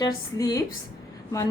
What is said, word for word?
এটার স্লিভস